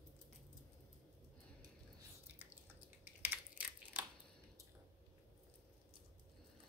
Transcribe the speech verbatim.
(no speech)